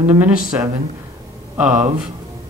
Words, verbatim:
to minus seven of